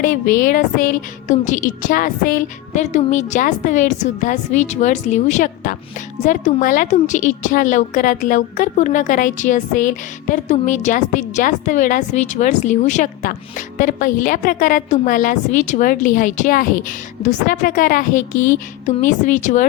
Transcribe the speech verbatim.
वेळ असेल, तुमची इच्छा असेल तर तुम्ही जास्त वेळसुद्धा स्विच वर्ड्स लिहू शकता. जर तुम्हाला तुमची इच्छा लवकरात लवकर पूर्ण करायची असेल तर तुम्ही जास्तीत जास्त वेळा स्विच वर्ड्स लिहू शकता. तर पहिल्या प्रकारात तुम्हाला स्विच वर्ड लिहायचे आहे. दुसरा प्रकार आहे की तुम्ही स्विच वर्ड